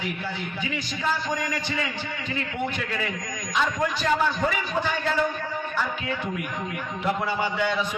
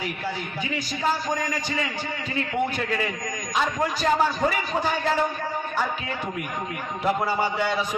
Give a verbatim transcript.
যিনি শিকার করে এনেছিলেন তিনি পৌঁছে গেলেন আর বলছে আমার হরিণ কোথায় গেল আর কে তুমি? তখন আমার দয়া